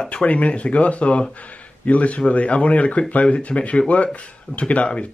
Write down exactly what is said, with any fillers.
twenty minutes ago, so you literally, I've only had a quick play with it to make sure it works, and took it out of his